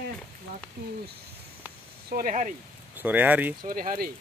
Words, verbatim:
Waktu sore hari. Sore hari. Sore hari.